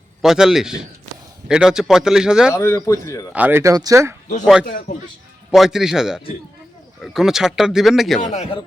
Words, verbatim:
পঁয়তাল্লিশ, এটা হচ্ছে পঁয়তাল্লিশ হাজার, আর এটা হচ্ছে পঁয়ত্রিশ হাজার। কোনো ছাড়টার দিবেন নাকি আবার?